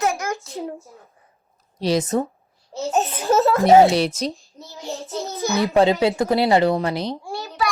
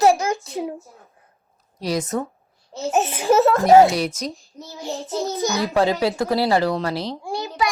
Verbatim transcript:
యేసు నీవు లేచి నీ పరుపెత్తుకుని నడువుమని